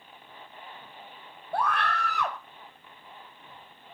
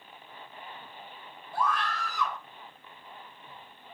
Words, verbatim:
(no speech)